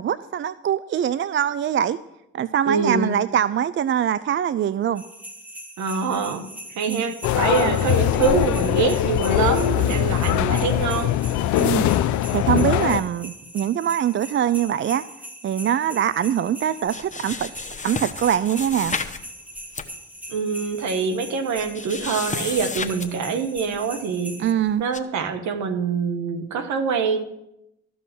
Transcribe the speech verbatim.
"Ủa, sao nó cuốn như vậy, nó ngon như vậy?" Rồi xong ở nhà mình lại Ừm. trồng ấy, cho nên là khá là ghiền luôn. Ờ, hay ha, phải, a, có những thứ mà mình ghét nhưng mà lớn mình ăn lại mình lại thấy ngon. Thì không biết là những cái món ăn tuổi thơ như vậy á, thì nó đã ảnh hưởng tới sở thích ẩm thực ẩm thực của bạn như thế nào? Ừm, thì mấy cái món ăn tuổi thơ nãy giờ tụi mình kể với nhau á, thì Ừm. nó tạo cho mình có thói quen.